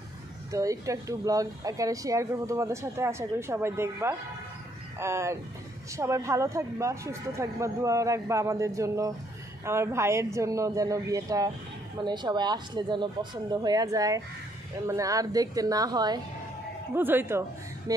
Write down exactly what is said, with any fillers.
তো একটু একটু ব্লগ আকারে শেয়ার করবো তোমাদের সাথে, আশা করি সবাই দেখবা। আর সবাই ভালো থাকবা, সুস্থ থাকবা, দোয়া রাখবা আমাদের জন্য, আমার ভাইয়ের জন্য, যেন বিয়েটা মানে সবাই আসলে যেন পছন্দ হয়ে যায়, মানে আর দেখতে না হয়, বুঝোই তো।